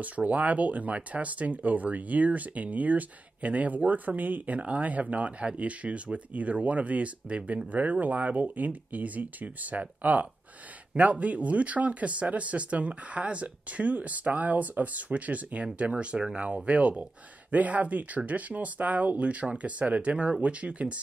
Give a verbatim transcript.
most reliable in my testing over years and years, and they have worked for me, and I have not had issues with either one of these. They've been very reliable and easy to set up. Now, the Lutron Caseta system has two styles of switches and dimmers that are now available. They have the traditional style Lutron Caseta dimmer, which you can